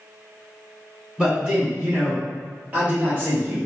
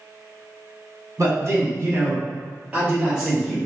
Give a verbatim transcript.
But then, you know, I did not send you.